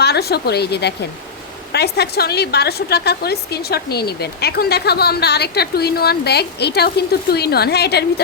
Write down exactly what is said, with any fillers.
বারোশো করে, এই যে দেখেন প্রাইস থাকছে অনলি বারোশো টাকা করে, স্ক্রিনশট নিয়ে নেবেন। এখন দেখাবো আমরা আরেকটা টু ইন ওয়ান ব্যাগ, এইটাও কিন্তু টু ইন ওয়ান। হ্যাঁ, এটার ভিতরে